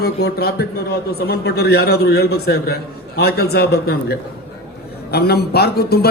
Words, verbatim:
Traffic ಅಥವಾ ಸಂಬಂಧಪಟ್ಟವರು ಯಾರಾದರೂ ಹೇಳ್ಬೇಕು ಸಾಹೇಬ್ರೆ, ಆ ಕೆಲಸ ಆಗ್ಬೇಕು ನಮ್ಗೆ. ನಮ್ಮ ಪಾರ್ಕ್ ತುಂಬಾ